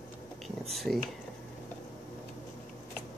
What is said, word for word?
Can't see.